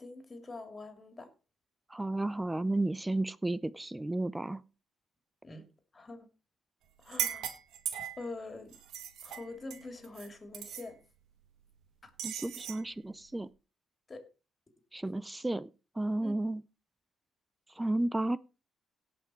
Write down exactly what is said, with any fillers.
经济转弯吧。好呀，好呀，那你先出一个题目吧。嗯，呃，猴子不喜欢什么线？我都不喜欢什么线，对，什么线？嗯，嗯，三八